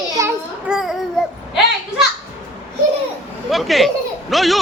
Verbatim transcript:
Okay. No, you.